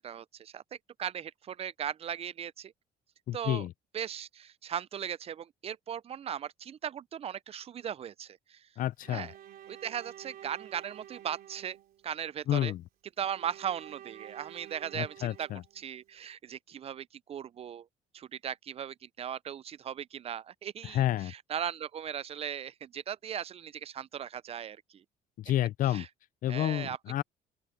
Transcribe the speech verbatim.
একটা হচ্ছে। সাথে একটু কানে হেডফোনে গান লাগিয়ে নিয়েছি। তো জি। বেশ শান্ত লেগেছে এবং এর পরপর না আমার চিন্তা করতেও না অনেকটা সুবিধা হয়েছে। আচ্ছা। হ্যাঁ? ওই দেখা যাচ্ছে গান গানের মতোই বাজছে কানের ভেতরে। হুম। কিন্তু আমার মাথা অন্যদিকে। আমি দেখা যায় আমি আচ্ছা, চিন্তা আচ্ছা। করছি যে কিভাবে কি করব? ছুটিটা কিভাবে কি নেওয়াটা উচিত হবে কিনা? এই হ্যাঁ। নানান রকমের আসলে যেটা দিয়ে আসলে নিজেকে শান্ত রাখা যায় আরকি। জি, একদম এবং হ্যাঁ, আপনি আ